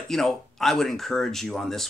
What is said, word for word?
You know, I would encourage you on this